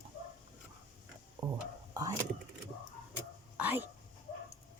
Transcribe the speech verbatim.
Oh, ay. Ay.